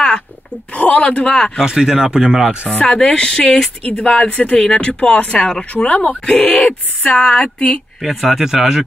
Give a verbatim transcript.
u pola dva. Kao što ide napolje mrak sada. Sada je šest i dvadeset tri, znači pola sedam računamo. Pet sati. Pet sati je tražio